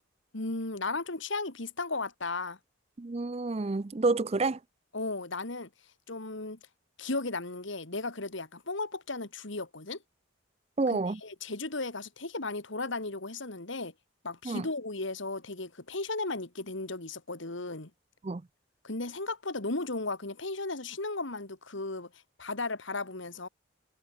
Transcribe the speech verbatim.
음, 나랑 좀 취향이 비슷한 것 같다. 음, 너도 그래? 어, 나는 좀 기억에 남는 게 내가 그래도 약간 뽕을 뽑지 않은 주의였거든? 근데 어, 제주도에 가서 되게 많이 돌아다니려고 했었는데 막 비도 응, 오고 이래서 되게 그 펜션에만 있게 된 적이 있었거든. 어, 근데 생각보다 너무 좋은 거야. 그냥 펜션에서 쉬는 것만도 그 바다를 바라보면서.